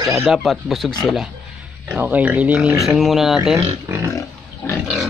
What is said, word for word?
Kaya dapat busog sila. Okay, lilinisan muna natin.